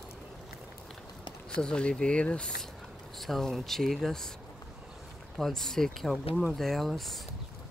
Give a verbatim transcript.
Essas oliveiras são antigas. Pode ser que alguma delas